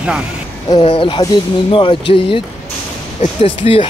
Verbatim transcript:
نعم. آه الحديد من النوع الجيد، التسليح